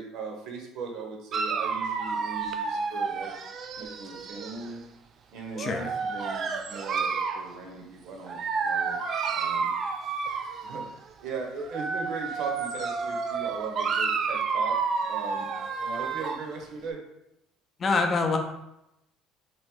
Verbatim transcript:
Uh, Facebook, I would say I usually only use for like connecting with family, and then Sure. Instagram more like for random people I don't know. Um, yeah, it, it's been great talking to us with you. I love the great tech talk. Um, and I hope you have a great rest of your day. No, eyvallah.